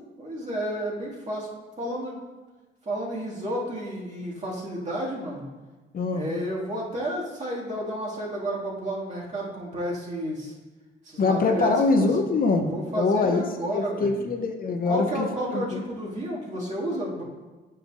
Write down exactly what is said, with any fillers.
Pois é, é bem fácil. Falando, falando em risoto e, e facilidade, mano, oh. é, eu vou até sair, dar, dar uma saída agora pra pular no mercado, comprar esses... esses Vai preparar o risoto, mano? Vou fazer oh, agora. Qual que, é, qual que é o tipo do vinho que você usa?